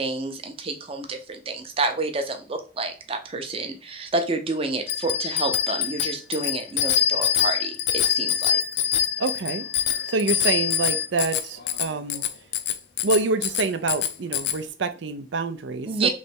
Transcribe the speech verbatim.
things and take home different things. That way it doesn't look like that person, like you're doing it for to help them. You're just doing it, you know, to throw a party, it seems like. Okay. So you're saying like that, um, well, you were just saying about, you know, respecting boundaries. So- yeah.